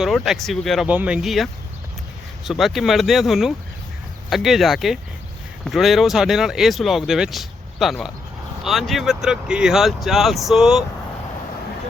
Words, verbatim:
ਕਰੋ, ਟੈਕਸੀ ਵਗੈਰਾ ਬਹੁਤ ਮਹਿੰਗੀ ਆ। ਸੋ ਬਾਕੀ ਮਿਲਦੇ ਆ ਤੁਹਾਨੂੰ ਅੱਗੇ ਜਾ ਕੇ, ਜੁੜੇ ਰਹੋ ਸਾਡੇ ਨਾਲ ਇਸ ਵਲੌਗ ਦੇ ਵਿੱਚ। ਧੰਨਵਾਦ। ਹਾਂਜੀ ਮਿੱਤਰੋ, ਕੀ ਹਾਲ ਚਾਲ? ਸੋ